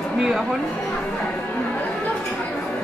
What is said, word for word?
Myahon.